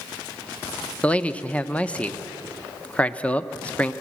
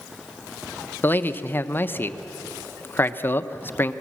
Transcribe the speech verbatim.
The lady can have my seat, cried Philip, spring